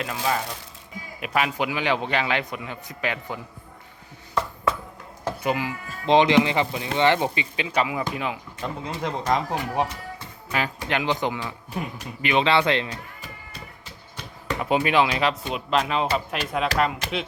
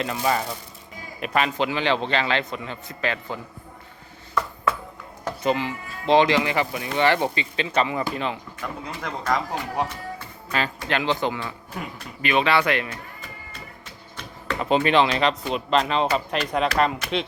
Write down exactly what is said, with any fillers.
เป็นน้ำว่าครับไอ้ผ่านฝนมาแล้วบอกยางไร้ฝนครับสิบแปดฝนชมบ่อเรืองเลยครับวันนี้ว่าบอกปิกเป็นกำครับพี่น้องตำบุกน้ำใส่บอกขามผมบอกว่าฮะยันผสมเนาะบีบอกดาวใส่ไหมครับผมพี่น้องนะครับสูตรบ้านเฮาครับไทยสารคามคือ